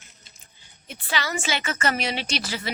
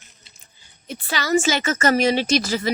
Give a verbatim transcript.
It sounds like a community driven